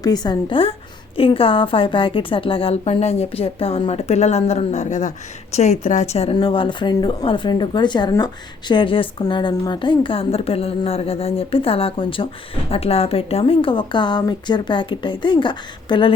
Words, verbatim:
Piece అంట, ఇంకా five packets అట్లా కలపండి అని చెప్పి చెప్పామన్నమాట. పిల్లలందరూ ఉన్నారు కదా, చైత్ర, చరణ్, వాళ్ళ ఫ్రెండ్ వాళ్ళ ఫ్రెండ్కి కూడా చరణ్ షేర్ చేసుకున్నాడు అనమాట. ఇంకా అందరు పిల్లలు ఉన్నారు కదా అని చెప్పి తలా కొంచెం అట్లా పెట్టాము. ఇంకా ఒక మిక్చర్ ప్యాకెట్ అయితే ఇంకా పిల్లలు